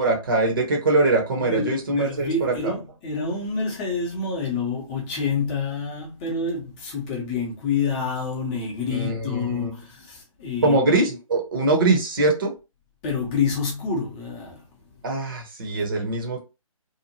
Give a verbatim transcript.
por acá. ¿Y de qué color era? ¿Cómo era? Yo he visto un Pero Mercedes e- por era, acá. era un Mercedes modelo ochenta, pero súper bien cuidado, negrito, Mm, como eh, gris, o- uno gris, ¿cierto? pero gris oscuro. Ah, Ah, sí, es el mismo.